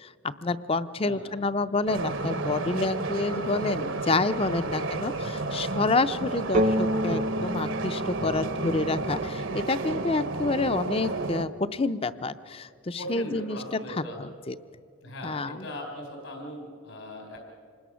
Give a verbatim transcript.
আপনার কণ্ঠের ওঠানামা বলেন, আপনার বডি ল্যাঙ্গুয়েজ বলেন, যাই বলেন না কেন, সরাসরি দর্শককে একদম আকৃষ্ট করার, ধরে রাখা, এটা কিন্তু একেবারে অনেক আ কঠিন ব্যাপার। তো সেই কঠিন ব্যাপার জিনিসটা আসলে এটা থাকা উচিত। আ হ্যাঁ, এটা আপনার সাথে আমিও আ এক